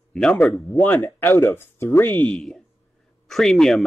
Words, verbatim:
Numbered one out of three. Premium